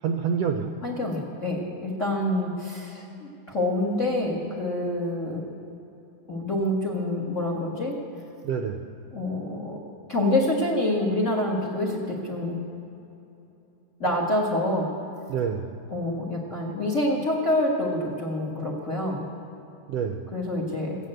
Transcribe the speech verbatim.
한 한격이요? 한격이요. 네. 일단 더운데 그 어 너무 좀 뭐라 그러지? 네네. 어 경제 수준이 우리나라랑 비교했을 때 좀 낮아서 네. 어 약간 위생 청결도도 좀 그렇고요. 네. 그래서 이제